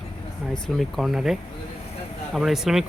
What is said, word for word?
Islamic কর্নারে আমরা Islamic